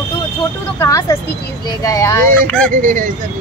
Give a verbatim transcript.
छोटू छोटू तो कहाँ सस्ती चीज लेगा यार।